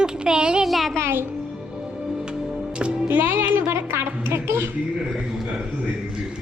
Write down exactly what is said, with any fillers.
എനിക്ക് പേരില്ലാതായി. എന്നാലും ഇവിടെ കടക്കട്ടെ.